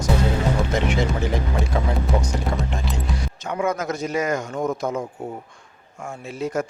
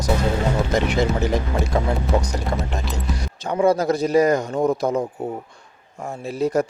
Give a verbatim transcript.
ಹೊಸ ನೋಡ್ತಾ ಇರಿ, ಶೇರ್ ಮಾಡಿ, ಲೈಕ್ ಮಾಡಿ, ಕಮೆಂಟ್ ಬಾಕ್ಸಲ್ಲಿ ಕಮೆಂಟ್ ಹಾಕಿ. ಚಾಮರಾಜನಗರ ಜಿಲ್ಲೆ ಹನೂರು ತಾಲೂಕು ನೆಲ್ಲಿಕತ್